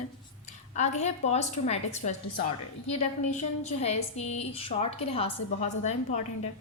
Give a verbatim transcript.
आगे है post traumatic stress disorder. ये डेफिनेशन जो है इसकी शॉर्ट के लिहाज से बहुत ज़्यादा इंपॉर्टेंट है।